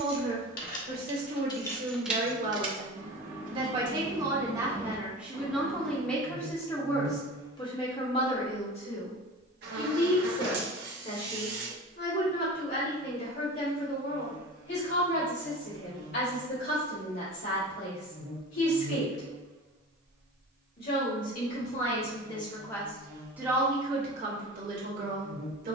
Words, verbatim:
told her her sister would be soon very well again, and that by taking on in that manner she would not only make her sister worse, but make her mother ill too. "Indeed, sir," said she, "I would not do anything to hurt them for the world." His comrades assisted him, as is the custom in that sad place. He escaped. Jones, in compliance with this request, did all he could to comfort the little girl, though